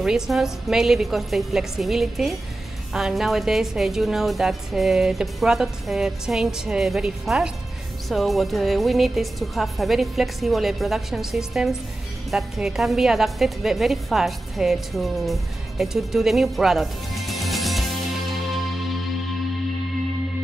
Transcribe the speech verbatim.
reasons, mainly because of the flexibility. And nowadays, uh, you know that uh, the product uh, change uh, very fast. So what uh, we need is to have a very flexible uh, production systems that uh, can be adapted very fast uh, to, uh, to, to the new product.